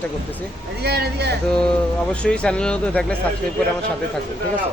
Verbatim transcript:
করতেছি। তো অবশ্যই চ্যানেলের মধ্যে থাকলে সাবস্ক্রাইব করে আমার সাথে থাকবেন, ঠিক আছে?